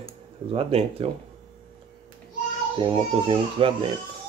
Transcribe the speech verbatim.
Lá dentro, ó. Tem um motorzinho muito lá dentro.